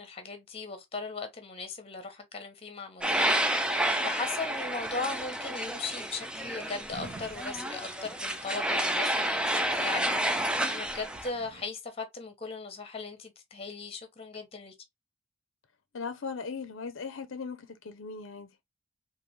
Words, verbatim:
الحاجات دي واختار الوقت المناسب اللي اروح اتكلم فيه مع مديري، فحاسة ان الموضوع ممكن يمشي بشكل جد اكتر ورسمي اكتر من طلب الناس. انا بجد حقيقي استفدت من كل النصائح اللي انتي اديتها لي، شكرا جدا ليكي. العفو على إيه، لو عايزة أي حاجة تانية ممكن تكلميني عادي.